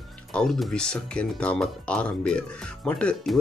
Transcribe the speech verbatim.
අවුරුදු විස්සක් කියන්නේ තාමත් ආරම්භය. මට